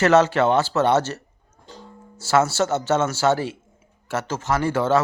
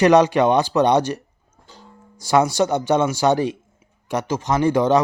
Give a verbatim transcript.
लाल के आवास पर आज सांसद अफजल अंसारी का तूफानी दौरा